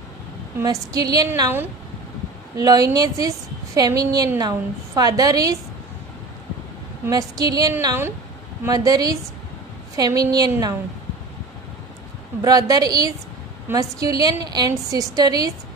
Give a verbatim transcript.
masculine noun. Loines is feminine noun. Father is masculine noun. Mother is feminine noun. Brother is masculine and sister is